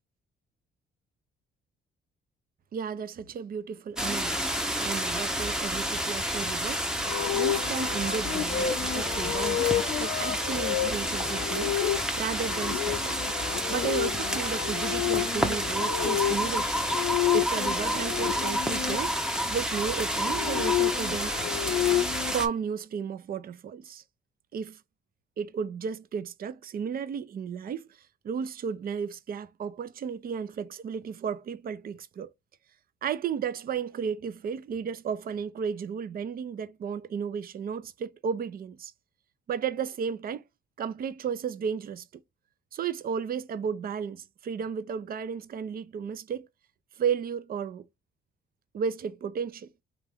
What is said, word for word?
Yeah, that's such a beautiful analogy. I never felt a visit like a river. Once can indeed be the freedom of experiencing with rather than force. But I also feel the rigidity of human work is universal. If a river can pour concrete with no opening, then also couldn't form new stream of waterfalls. If it would just get stuck. Similarly, in life, rules should leave gap, opportunity, and flexibility for people to explore. I think that's why in creative field, leaders often encourage rule bending that want innovation, not strict obedience. But at the same time, complete choice is dangerous too. So it's always about balance. Freedom without guidance can lead to mistake, failure, or wasted potential.